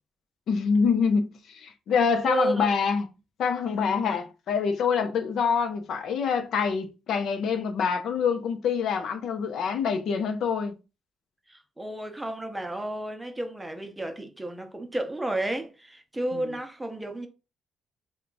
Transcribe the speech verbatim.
Giờ sao bằng bà, sao bằng bà hả? Tại vì tôi làm tự do thì phải ờ, cày cày ngày đêm, còn bà có lương công ty làm ăn theo dự án đầy tiền hơn tôi. Ôi không đâu bà ơi, nói chung là bây giờ thị trường nó cũng chững rồi ấy, chứ Ừ. nó không giống như